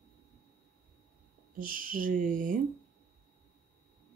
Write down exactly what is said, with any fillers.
Ж,